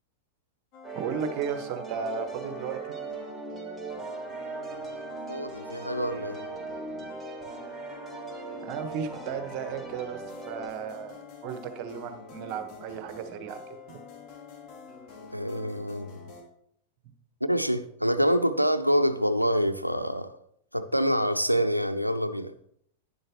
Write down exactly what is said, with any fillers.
بقول لك ايه اصلا انت فاضي دلوقتي؟ انا مفيش، كنت قاعد زهقان كده بس فقلت اكلمك نلعب اي حاجه سريعه كده. ماشي، انا كمان كنت قاعد جادد والله ف فتنا على لساني يعني، يلا بينا.